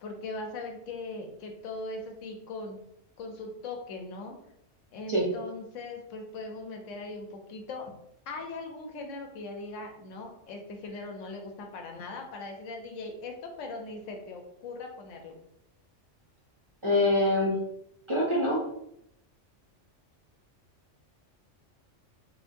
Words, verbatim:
porque vas a ver que, que todo es así con, con su toque, ¿no? Sí. Entonces, pues podemos meter ahí un poquito. ¿Hay algún género que ya diga, no, este género no le gusta para nada? Para decirle al D J esto, pero ni se te ocurra ponerlo. Eh, creo que no.